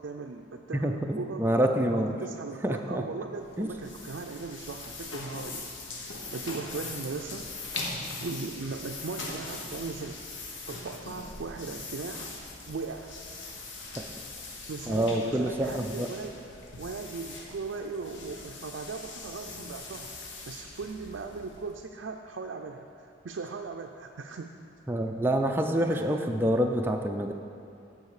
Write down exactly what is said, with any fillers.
تعمل بتعمل مهاراتني بعدين موت. تصحى من النوم. اه والله بجد والله كان كمان ايام الصبح فكره النهار بتبقى رايح المدرسه يجي مجموعه شباب نازل تطبقها في واحد على الكلام وقع مش اه وكل مش صح عارف بقى. واجي واجي الكوره بقى ايه فبعدها بصحى غصب بعصاها بس كل ما اقابل الكوره امسكها احاول اعملها مش بحاول اعملها. آه. لا انا حظي وحش قوي في الدورات بتاعه المدرسه.